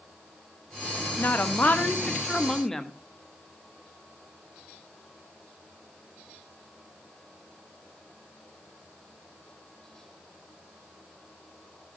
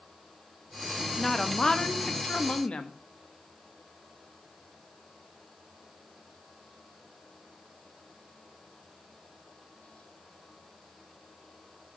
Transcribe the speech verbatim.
Not a modern picture among them.